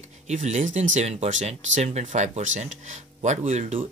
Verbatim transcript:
If less than seven percent, seven point five percent, what we will do,